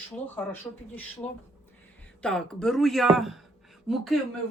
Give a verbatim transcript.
Підійшло, хорошо підійшло. Так, беру я муки вмиваю.